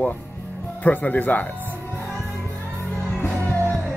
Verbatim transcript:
personal desires.